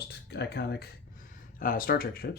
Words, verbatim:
iconic uh, Star Trek ships.